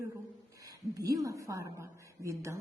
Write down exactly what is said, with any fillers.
Біла фарба віддала